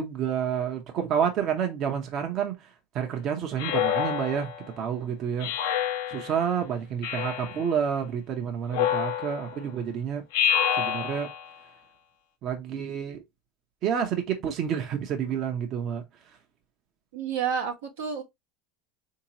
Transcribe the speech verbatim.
Juga cukup khawatir karena zaman sekarang kan cari kerjaan susahnya bukan main ya, Mbak, ya, kita tahu gitu ya. Susah, banyak yang di-P-H-K pula, berita di mana-mana di-P H K. Aku juga jadinya sebenarnya lagi ya sedikit pusing juga bisa dibilang gitu, Mbak. Iya, aku tuh